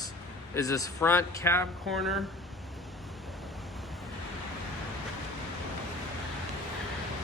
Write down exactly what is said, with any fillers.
is this front cab corner.